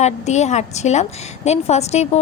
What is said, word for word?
হাট দিয়ে হাঁটছিলাম। দেন ফার্স্টেই